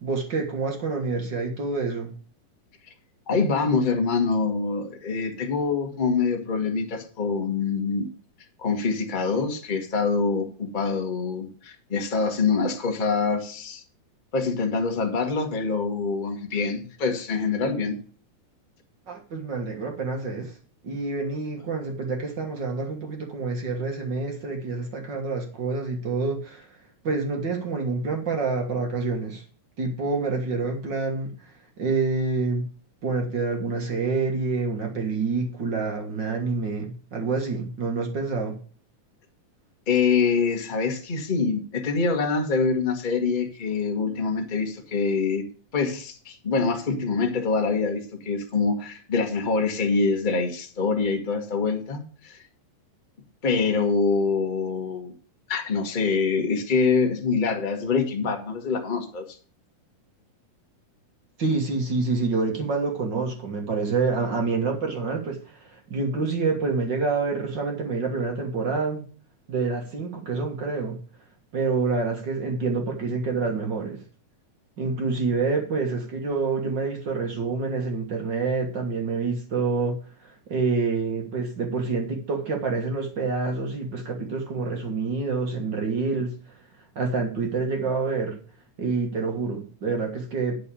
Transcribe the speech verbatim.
¿Vos qué? ¿Cómo vas con la universidad y todo eso? Ahí vamos, hermano. Eh, tengo como medio problemitas con, con Física dos, que he estado ocupado y he estado haciendo unas cosas, pues intentando salvarlo, pero bien, pues en general bien. Ah, pues me alegro, apenas es. Y vení, Juanse, pues ya que estamos hablando hace un poquito como de cierre de semestre, que ya se está acabando las cosas y todo, pues no tienes como ningún plan para, para vacaciones. Tipo, me refiero en plan, eh, ponerte a ver alguna serie, una película, un anime, algo así. No, no has pensado. Eh, ¿sabes qué? Sí, he tenido ganas de ver una serie que últimamente he visto que, pues, bueno, más que últimamente, toda la vida he visto que es como de las mejores series de la historia y toda esta vuelta. Pero no sé, es que es muy larga, es Breaking Bad, no sé si la conozcas. Sí, sí, sí, sí, sí, yo Breaking Bad lo conozco, me parece, a, a mí en lo personal, pues, yo inclusive, pues, me he llegado a ver, solamente me vi la primera temporada, de las cinco que son, creo, pero la verdad es que entiendo por qué dicen que es de las mejores. Inclusive, pues, es que yo, yo me he visto resúmenes en internet, también me he visto, eh, pues, de por sí en TikTok que aparecen los pedazos y, pues, capítulos como resumidos, en Reels, hasta en Twitter he llegado a ver, y te lo juro, de verdad que es que